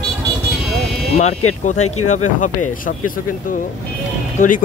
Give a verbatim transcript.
market কোথায় কিভাবে হবে সবকিছু কিন্তু তৈরি